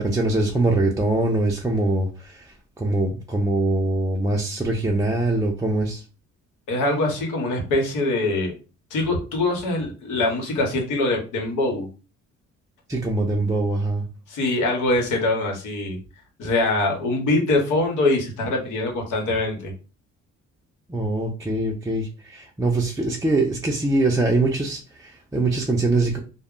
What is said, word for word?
canción, o sea, es como reggaetón o es como, como, como más regional o cómo es. Es algo así como una especie de... Sí, ¿tú tú conoces el- la música así estilo de dembow? Sí, como dembow, ajá. Sí, algo de ese tono así. O sea, un beat de fondo y se está repitiendo constantemente. Oh, ok, ok. No, pues es que, es que sí, o sea, hay muchos, hay muchas canciones así